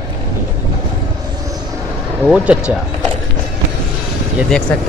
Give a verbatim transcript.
ओ चचा, ये देख सकते